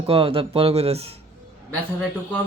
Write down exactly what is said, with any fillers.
কম তারপরে কইতাছি ব্যথাটা একটু কম